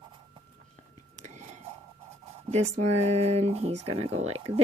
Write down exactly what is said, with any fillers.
This one, he's gonna go like this.